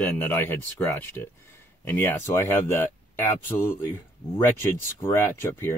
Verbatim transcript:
then that I had scratched it. And yeah, so I have that absolutely wretched scratch up here.